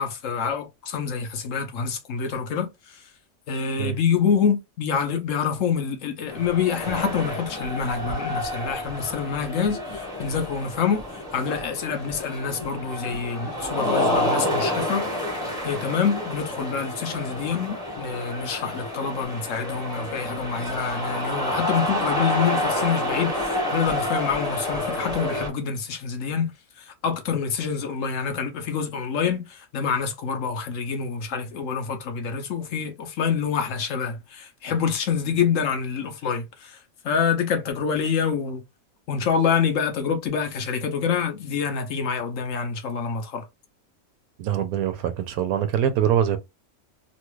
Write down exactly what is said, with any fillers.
في اقسام زي حاسبات وهندسه كمبيوتر وكده. آه، مم. بيجيبوهم بيعل- بيعرفوهم ال... ال... ال- ما بي... احنا حتى ما بنحطش المنهج بقى نفسنا، لا احنا بنستلم المنهج جاهز، بنذاكره ونفهمه. عندنا اسئله بنسال الناس برضو زي السوبرفايزر او الناس المشرفه. إيه تمام، بندخل بقى السيشنز دي، ن- نشرح للطلبه، بنساعدهم لو في اي حاجه هم عايزينها نعملها، وحتى بنكون قريبين منهم في السن مش بعيد، بنقدر نتفاهم معاهم ونوصلهم الفكره. حتى هم بيحبوا جدا السيشنز دي اكتر من السيشنز اونلاين. يعني كان بيبقى في جزء اونلاين ده مع ناس كبار بقى وخريجين ومش عارف ايه وبقالهم فتره بيدرسوا، وفي اوفلاين اللي هو احلى الشباب بيحبوا السيشنز دي جدا عن الاوفلاين. فدي كانت تجربه ليا و... وان شاء الله يعني بقى تجربتي بقى كشركات وكده دي يعني هتيجي معايا قدام يعني ان شاء الله لما اتخرج. ده ربنا يوفقك ان شاء الله. انا كان ليا تجربه زي